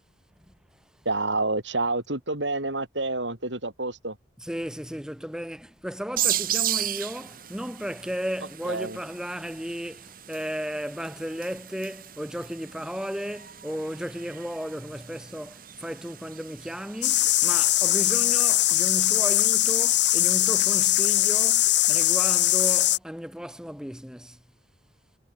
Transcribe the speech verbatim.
Ciao, ciao, tutto bene Matteo? Te tutto a posto? Sì, sì, sì, tutto bene. Questa volta ti chiamo io non perché Ok, voglio parlare di eh, barzellette o giochi di parole o giochi di ruolo, come spesso fai tu quando mi chiami, ma ho bisogno di un tuo aiuto e di un tuo consiglio riguardo al mio prossimo business.